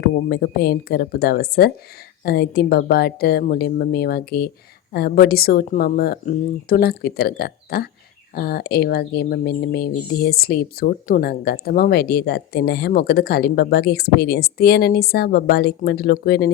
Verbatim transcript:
Room එක paint කරපු දවස. ඉතින් බබාට මුලින්ම මේ වගේ බොඩි සූට් මම තුනක් විතර ගත්තා. ඒ වගේම මෙන්න මේ විදිහේ ස්ලීප් සූට් තුනක් ගත්තා. මම වැඩි ගත්තේ නැහැ. මොකද කලින් බබාගේ එක්ස්පීරියන්ස් තියෙන නිසා බබා ඉක්මනට ලොකු වෙන